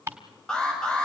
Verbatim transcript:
(no speech)